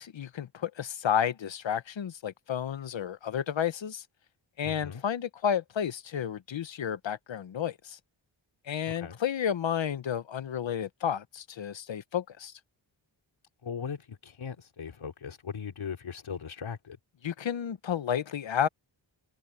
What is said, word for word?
You can put aside distractions like phones or other devices and Hmm. find a quiet place to reduce your background noise and Okay. clear your mind of unrelated thoughts to stay focused. Well, what if you can't stay focused? What do you do if you're still distracted? You can politely ask